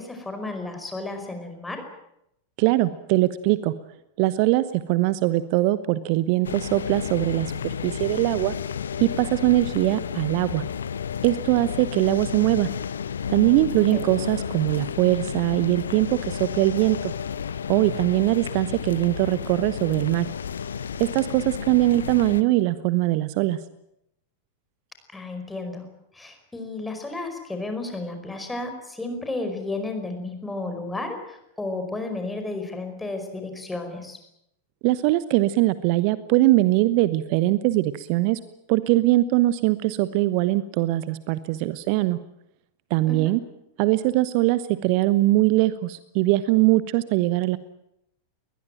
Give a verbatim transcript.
se forman las olas en el mar? Claro, te lo explico. Las olas se forman sobre todo porque el viento sopla sobre la superficie del agua y pasa su energía al agua. Esto hace que el agua se mueva. También influyen cosas como la fuerza y el tiempo que sopla el viento, oh, y también la distancia que el viento recorre sobre el mar. Estas cosas cambian el tamaño y la forma de las olas. Ah, entiendo. ¿Y las olas que vemos en la playa siempre vienen del mismo lugar o pueden venir de diferentes direcciones? Las olas que ves en la playa pueden venir de diferentes direcciones porque el viento no siempre sopla igual en todas las partes del océano. Ujú. También, a veces las olas se crearon muy lejos y viajan mucho hasta llegar a la